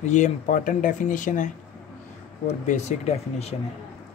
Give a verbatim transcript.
ये important definition है और बेसिक डेफिनेशन है।